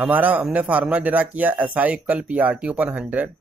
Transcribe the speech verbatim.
हमारा हमने formula draw किया S I equal P R T open hundred.